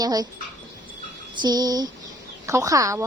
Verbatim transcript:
เฮ้ยสีขาวๆบ่